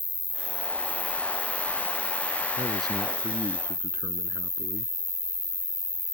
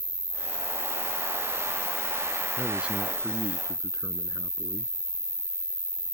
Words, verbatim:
That is not for you to determine happily.